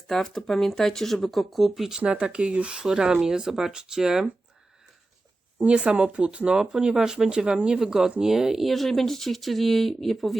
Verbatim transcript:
to pamiętajcie, żeby go kupić na takiej już ramie, zobaczcie, nie samo płótno, ponieważ będzie Wam niewygodnie i jeżeli będziecie chcieli je powiesić